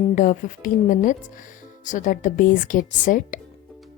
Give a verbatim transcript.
and uh, fifteen minutes so that the base gets set.